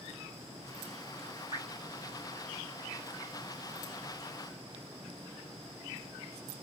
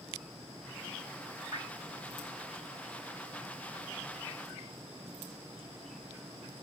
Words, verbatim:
(no speech)